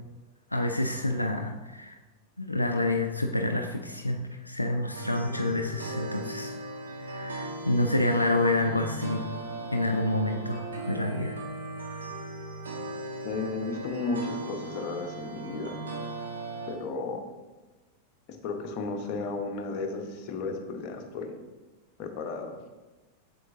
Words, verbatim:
A veces la, la realidad supera la ficción. Se ha demostrado muchas veces, entonces no sería raro ver algo así en algún momento de la vida. He visto muchas cosas raras en mi vida, pero espero que eso no sea una de esas. Si lo es, pues ya estoy preparado.